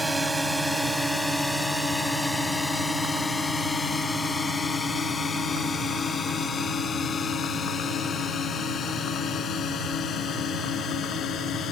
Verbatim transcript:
(no speech)